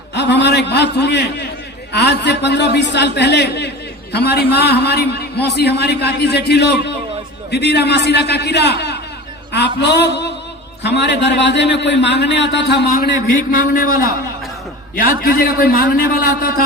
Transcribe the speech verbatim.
अब हमारा एक बात सुनिए, आज से पंद्रह बीस साल पहले हमारी माँ, हमारी मौसी, हमारी काकी जेठी लोग, दीदीरा, मासीरा, काकीरा, आप लोग हमारे दरवाजे में कोई मांगने आता था, मांगने, भीख मांगने वाला, याद कीजिएगा, कोई मांगने वाला आता था।